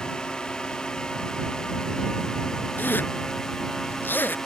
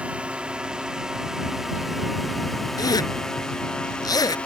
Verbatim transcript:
(no speech)